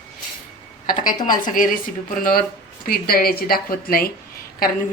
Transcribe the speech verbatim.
आता काही तुम्हाला सगळी रेसिपी पूर्ण पीठ दळण्याची दाखवत नाही, कारण